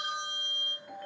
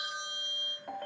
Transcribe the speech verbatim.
(no speech)